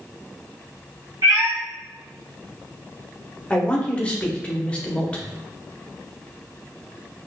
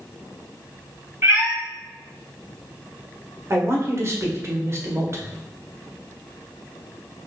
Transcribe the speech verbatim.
I want you to speak to Mister Moulton.